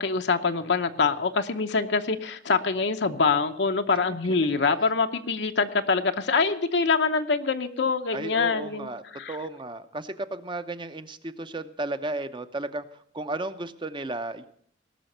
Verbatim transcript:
Pakiusapan mo pa na tao kasi minsan kasi sa'kin ngayon sa bangko 'no, parang ang hirap, parang mapipilitan ka talaga kasi, "Ay hindi kailangan ng ganito, Ay, oo ganyan." nga, totoo nga. Kasi kapag mga ganyang institusyon talaga, eh, 'no, talagang kung ano ang gusto nila